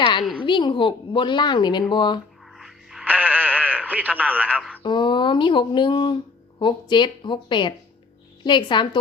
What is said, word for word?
การวิ่งหกบนล่างนี่แม่นบ่เออเออเออมีเท่านั้นแหละครับอ๋อมีหกหนึ่งหกเจ็ดหกแปดเลขสามตัว